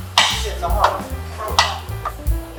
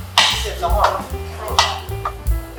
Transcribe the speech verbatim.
เสร็จแล้วอ่ะ